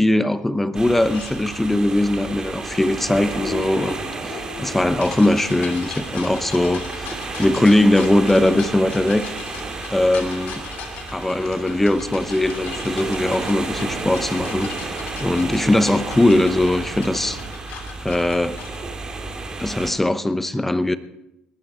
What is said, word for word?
viel auch mit meinem Bruder im Fitnessstudio gewesen, der hat mir dann auch viel gezeigt und so. Und das war dann auch immer schön. Ich habe dann auch so einen Kollegen, der wohnt leider ein bisschen weiter weg. Ähm, aber immer wenn wir uns mal sehen, dann versuchen wir auch immer ein bisschen Sport zu machen. Und ich finde das auch cool. Also ich finde das, äh, das hattest du auch so ein bisschen ange